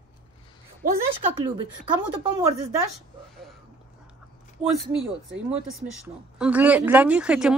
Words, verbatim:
Он знаешь, как любит? Кому-то по морде сдашь, он смеется, ему это смешно. Для, для них эти